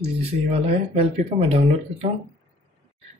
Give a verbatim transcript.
जैसे ये वाला है वॉलपेपर मैं डाउनलोड करता हूँ।